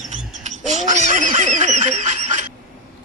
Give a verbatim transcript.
(no speech)